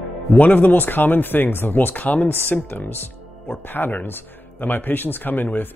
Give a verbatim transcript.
One of the most common things, the most common symptoms or patterns that my patients come in with